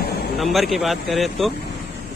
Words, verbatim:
number की बात करें तो